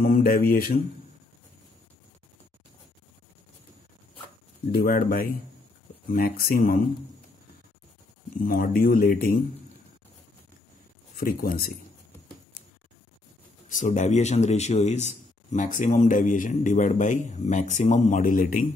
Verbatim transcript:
minimum deviation divided by maximum modulating frequency. So deviation ratio is maximum deviation divided by maximum modulating